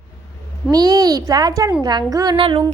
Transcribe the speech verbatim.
มีปลาจันทร์กลางคืนนะลุง